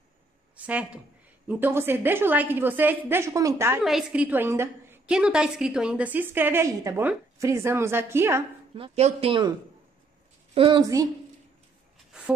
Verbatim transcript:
certo? Então, você deixa o like de vocês, deixa o comentário. Quem não é inscrito ainda, quem não tá inscrito ainda, se inscreve aí, tá bom? Frisamos aqui, ó, eu tenho onze